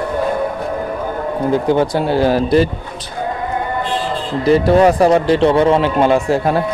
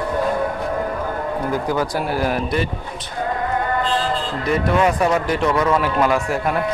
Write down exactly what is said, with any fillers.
দেখতে পাচ্ছেন ডেট ডেটও আছে, আবার ডেট ওভারও অনেক মাল আছে এখানে।